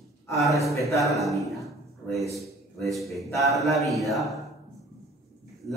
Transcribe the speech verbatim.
a respetar la vida. Res, respetar la vida